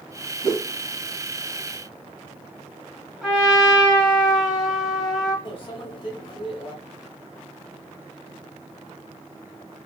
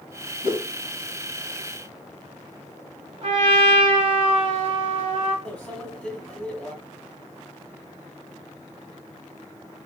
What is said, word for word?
someone did clean it up.